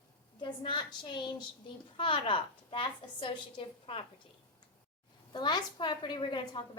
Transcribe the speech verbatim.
does not change the product. That's associative property. The last property we're going to talk